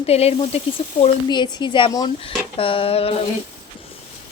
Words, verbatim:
তেলের মধ্যে কিছু ফোড়ন দিয়েছি, যেমন